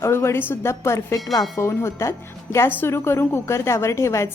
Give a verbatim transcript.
अळूवडीसुद्धा perfect वाफवून होतात. Gas सुरू करून कुकर त्यावर ठेवायचा.